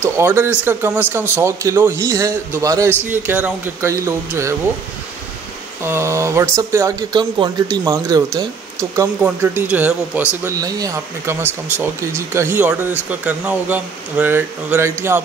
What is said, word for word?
तो ऑर्डर इसका कम से कम सौ किलो ही है। दोबारा इसलिए कह रहा हूँ कि कई लोग जो है वो व्हाट्सएप पे आके कम क्वांटिटी मांग रहे होते हैं, तो कम क्वांटिटी जो है वो पॉसिबल नहीं है। आपने कम से कम सौ केजी का ही ऑर्डर इसका करना होगा। वैरायटियाँ